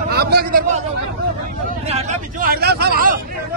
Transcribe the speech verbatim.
आप लोग इधर को आ जाओ। हरदा पीछे, हरदा सब आओ।